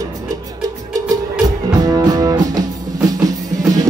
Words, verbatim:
(no speech)